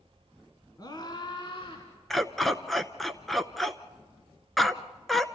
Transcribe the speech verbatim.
(no speech)